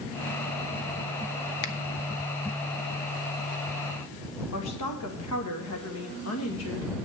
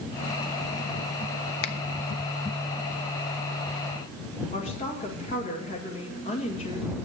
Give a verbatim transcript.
Our stock of powder had remained uninjured